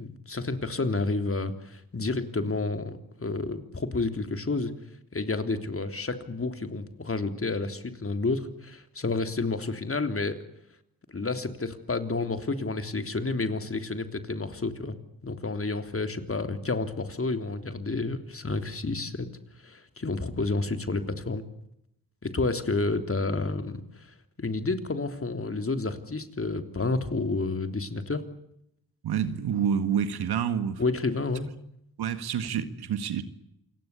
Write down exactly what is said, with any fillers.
Certaines personnes arrivent à directement euh, proposer quelque chose et garder, tu vois, chaque bout qu'ils vont rajouter à la suite l'un de l'autre, ça va rester le morceau final, mais là, c'est peut-être pas dans le morceau qu'ils vont les sélectionner, mais ils vont sélectionner peut-être les morceaux, tu vois. Donc en ayant fait, je sais pas, quarante morceaux, ils vont en garder cinq, six, sept, qu'ils vont proposer ensuite sur les plateformes. Et toi, est-ce que tu as une idée de comment font les autres artistes, euh, peintres ou euh, dessinateurs? Ouais, ou, ou écrivain, ou Ou écrivains, ouais. ouais, parce que je, je me suis,